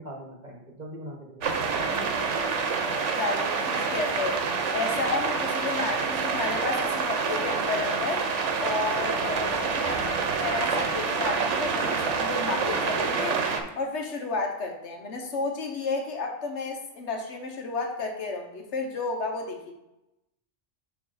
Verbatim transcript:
खा देना टाइम पे, जल्दी बना के दे। ऐसा है कि किसी भी मैथ में हमारे पास ऐसे ऑब्जेक्ट ऊपर है और फिर शुरुआत करते हैं। मैंने सोच ही लिया है कि अब तो मैं इस इंडस्ट्री में शुरुआत करके रहूँगी, फिर जो होगा वो देखिए।